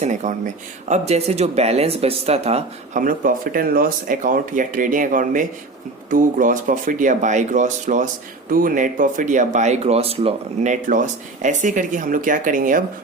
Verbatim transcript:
Account में। अब जैसे जो बैलेंस बचता था हम लोग प्रॉफिट एंड लॉस अकाउंट या ट्रेडिंग अकाउंट में टू ग्रॉस प्रॉफिट या by gross loss, to net profit या बाय ग्रॉस नेट लॉस, ऐसे करके हम लोग क्या करेंगे अब